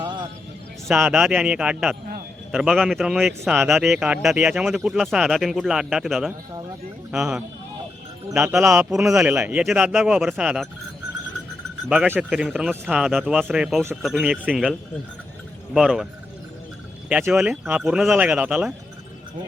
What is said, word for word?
सहा दात आणि एक आठ दात. तर बघा मित्रांनो, एक सहा दात एक आठ दात. याच्यामध्ये कुठला सहा दात आणि कुठला आठ दात आहे दादा? हां हां, दाताला हा पूर्ण झालेला आहे. याचे दात दाखवा बरं. सहा दात बघा शेतकरी मित्रांनो, सहा दात वासरं हे पाहू शकता तुम्ही, एक सिंगल. बरोबर. त्याचेवाले हा पूर्ण झाला आहे का दाताला?